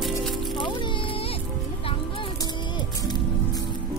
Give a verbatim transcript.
போடு, இன்னும் தங்கம் இருக்கு.